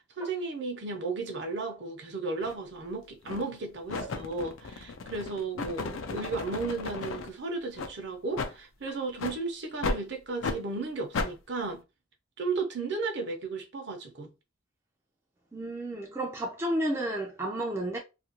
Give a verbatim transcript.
선생님이 그냥 먹이지 말라고 계속 연락 와서 안 먹기 안 먹이겠다고 했어. 그래서 뭐 우유 안 먹는다는 그 서류도 제출하고, 그래서 점심시간 될 때까지 먹는 게 없으니까 좀 더 든든하게 먹이고 싶어가지고. 음, 그럼 밥 종류는 안 먹는데?